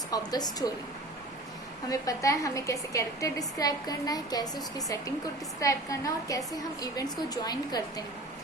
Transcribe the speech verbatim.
Of the story. हमें पता है हमें कैसे कैरेक्टर डिस्क्राइब करना है, कैसे उसकी सेटिंग को डिस्क्राइब करना है और कैसे हम इवेंट्स को ज्वाइन करते हैं।